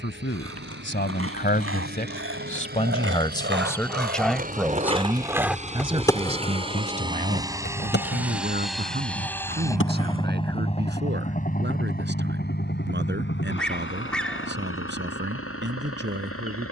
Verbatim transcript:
for food, saw them carve the thick, spongy hearts from certain giant growths and eat them. As our face came close to my own, I became aware of the humming, humming sound I had heard before, louder this time. Mother and father saw their suffering and the joy her